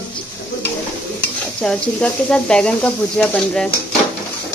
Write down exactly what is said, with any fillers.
अच्छा, और छिलका के साथ बैगन का भुजिया बन रहा है।